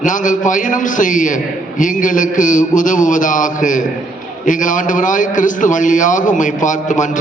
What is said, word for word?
நாங்கள் பயணம் செய்ய எங்களுக்கு உதவுவதாக. எங்கள் ஆண்டவராய் கிறிஸ்து வழியாக உம்மை பார்த்து மன்ற